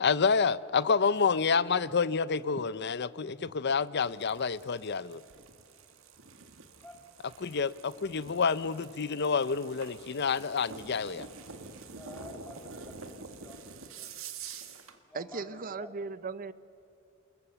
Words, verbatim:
à vậy à à có bóng mong nghe mà thì thôi nhớ cái cô mẹ nó cứ chút cái áo giàu thì giàu ra thì thôi đi à rồi à cứ giờ à cứ giờ bữa qua mua được tí cái nó vào bữa nó lên chỉ nó ăn nó ăn gì dài vậy à ấy chưa cái con nó kia trong cái